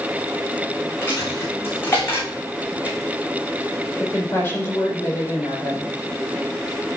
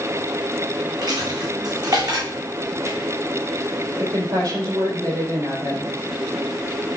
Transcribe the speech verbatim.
The confessions were admitted in evidence.